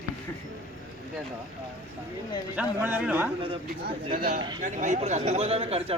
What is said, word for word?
ఇప్పుడు